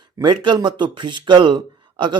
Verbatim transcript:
medical ಮತ್ತು physical